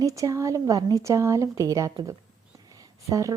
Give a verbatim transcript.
വർണ്ണിച്ചാലും വർണ്ണിച്ചാലും തീരാത്തതും സർവ